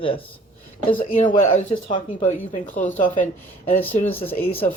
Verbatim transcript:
this. Because, you know what, I was just talking about you've been closed off, and, and as soon as this Ace of